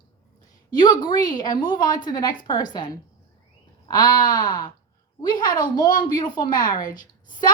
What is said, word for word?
You agree and move on to the next person. Ah, we had a long, beautiful marriage.